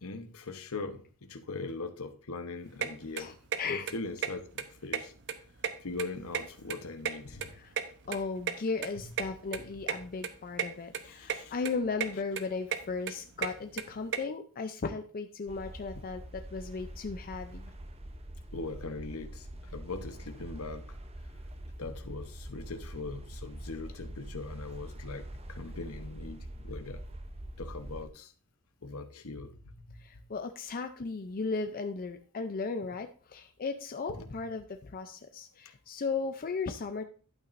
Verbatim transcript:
Mm, for sure, it requires a lot of planning and gear. I'm still in start phase, figuring out what I need. Oh, gear is definitely a big part of it. I remember when I first got into camping, I spent way too much on a tent that was way too heavy. Oh, I can relate. I bought a sleeping bag that was rated for sub-zero temperature, and I was like camping in heat weather. Talk about overkill. Well, exactly. You live and, lear- and learn, right? It's all part of the process. So, for your summer